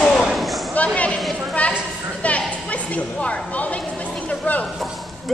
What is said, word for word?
Go ahead and do fractions to that twisting part. I'll make twisting the rope.